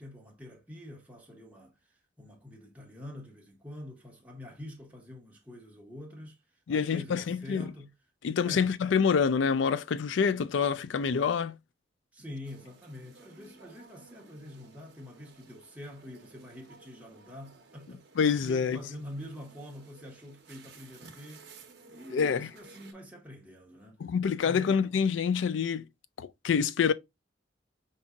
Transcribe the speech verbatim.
tento uma terapia, faço ali uma, uma comida italiana de vez em quando, faço, me arrisco a fazer umas coisas ou outras, E a às gente vezes tá sempre. acerto. E estamos sempre É, se aprimorando, né? Uma hora fica de um jeito, outra hora fica melhor. sim, exatamente. Às vezes, às vezes dá certo, às vezes não dá. Tem uma vez que deu certo e você vai repetir já não dá. Pois Mesmo é. fazendo da mesma forma que você achou que fez a primeira vez. E É. assim vai se aprendendo, né? O complicado é quando tem gente ali co- que esperando